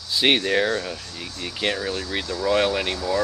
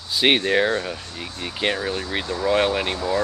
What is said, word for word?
see there. Uh, you, you can't really read the Royal anymore.